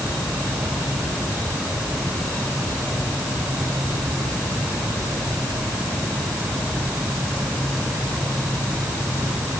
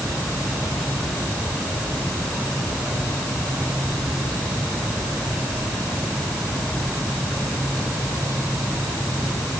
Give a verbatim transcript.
(no speech)